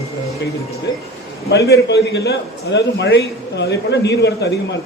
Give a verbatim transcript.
பெய்திருக்கிறது. பல்வேறு பகுதிகளில் அதாவது மழை அதே போல் நீர்வரத்து அதிகமாக